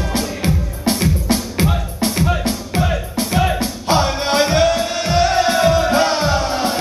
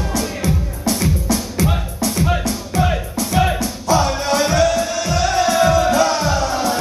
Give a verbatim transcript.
(no speech)